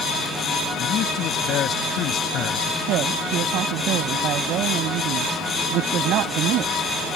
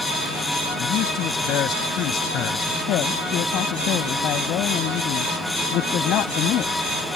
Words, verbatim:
Used to its various cruise terms. Said the Apostle David by going and reading, which was not the myth,